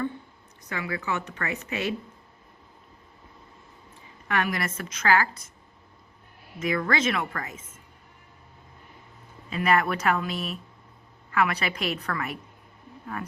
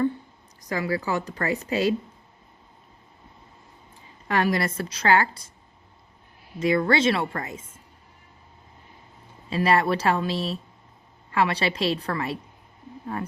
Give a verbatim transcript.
So I'm going to call it the price paid. I'm going to subtract the original price. And that would tell me how much I paid for my, I'm